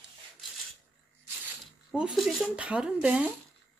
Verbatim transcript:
모습이 좀 다른데?